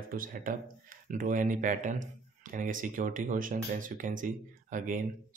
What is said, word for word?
to set up, draw any pattern and get security questions. As you can see again,